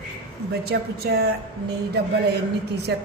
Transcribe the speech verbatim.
baca puca ni double yang ni t-shirt